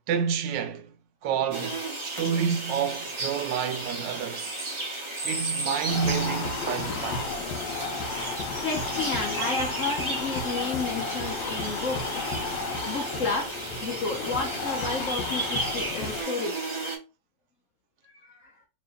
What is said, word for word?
Ted Chiang called Stories of Your Life and Others. It's mind bending sci fi. Ted Chiang, I have heard his name mentioned in book, book club before. What's the vibe of his uh, stories?